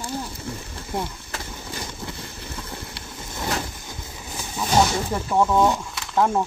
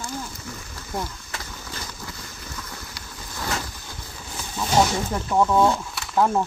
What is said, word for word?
nó có cái việc cho đó tan nó